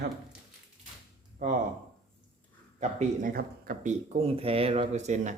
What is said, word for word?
ครับก็กะปินะครับกะปิกุ้งแท้ร้อยเปอร์เซ็นต์นะ